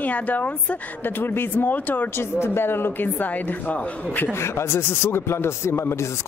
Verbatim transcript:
add-ons that will be small torches to better look inside. Ah, okay. Also es ist so geplant, dass ihr immer dieses